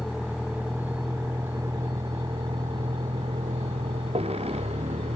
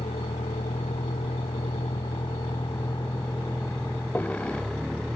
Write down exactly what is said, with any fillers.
(no speech)